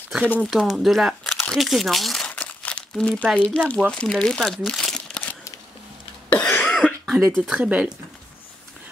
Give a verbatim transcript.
très longtemps de la précédente. N'oubliez pas aller de la voir si vous ne l'avez pas vue. Elle était très belle.